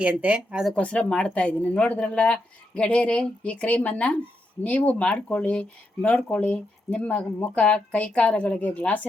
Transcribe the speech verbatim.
ಅಂತೆ, ಅದಕ್ಕೋಸ್ಕರ ಮಾಡ್ತಾಯಿದ್ದೀನಿ. ನೋಡಿದ್ರಲ್ಲ ಗೆಳೆಯರೇ, ಈ ಕ್ರೀಮನ್ನು ನೀವು ಮಾಡ್ಕೊಳ್ಳಿ, ನೋಡ್ಕೊಳ್ಳಿ. ನಿಮ್ಮ ಮುಖ ಕೈಕಾಲಗಳಿಗೆ ಗ್ಲಾಸ್